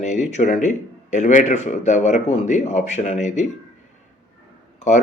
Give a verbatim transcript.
అనేది చూడండి ఎలివేటర్ వరకు ఉంది ఆప్షన్ అనేది.